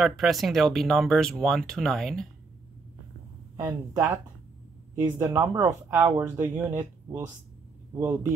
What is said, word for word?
Start pressing, there will be numbers one to nine, and that is the number of hours the unit will will be